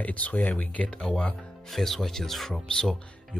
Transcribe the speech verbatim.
it's where we get our face washes from. So